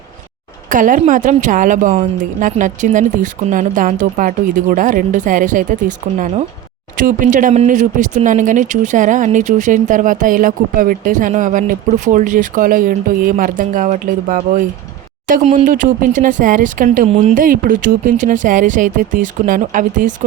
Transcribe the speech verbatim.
Colour మాత్రం చాలా బాగుంది, నాకు నచ్చిందని తీసుకున్నాను. దాంతోపాటు ఇది కూడా రెండు శారీస్ అయితే తీసుకున్నాను. చూపించడం అన్నీ చూపిస్తున్నాను కానీ చూసారా, అన్నీ చూసిన తర్వాత ఎలా కుప్ప పెట్టేశాను. అవన్నీ ఎప్పుడు ఫోల్డ్ చేసుకోవాలో ఏంటో ఏం అర్థం కావట్లేదు బాబోయ్. ఇంతకు ముందు చూపించిన శారీస్ కంటే ముందే ఇప్పుడు చూపించిన శారీస్ అయితే తీసుకున్నాను. అవి తీసుకుని